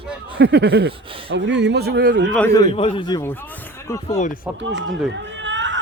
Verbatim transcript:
아, 우리는 이 맛으로 해야지. 이 맛으로 이 맛이지 뭐. 골키퍼가 어디 밥 뛰고 싶은데.